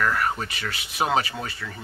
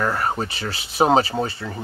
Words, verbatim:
which there's so much moisture and